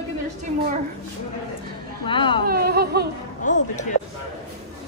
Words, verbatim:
Look, and there's two more. Wow. Oh. All of the kids.